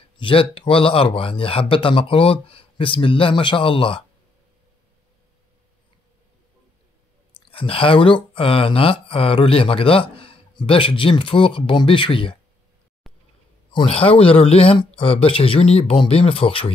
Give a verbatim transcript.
جد ولا أربعة، يعني حبتها مقروض بسم الله ما شاء الله. نحاولوا هنا روليهم هكذا باش تجي من فوق بومبي شوية، ونحاول نروليهم باش يجوني بومبي من فوق شوية.